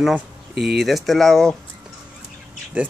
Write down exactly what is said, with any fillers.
No, y de este lado, de